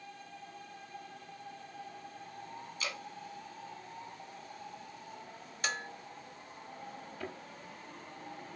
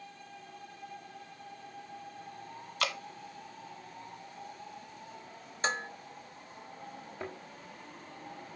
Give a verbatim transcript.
(no speech)